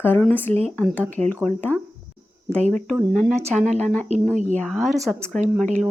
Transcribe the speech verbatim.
ಕರುಣಿಸಲಿ ಅಂತ ಕೇಳ್ಕೊಳ್ತಾ, ದಯವಿಟ್ಟು ನನ್ನ ಚಾನಲನ್ನು ಇನ್ನೂ ಯಾರು ಸಬ್ಸ್ಕ್ರೈಬ್ ಮಾಡಿಲ್ವೋ